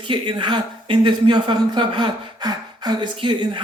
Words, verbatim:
Let's get in hot in this motherfucking club hot, hot, hot. Let's get in hot.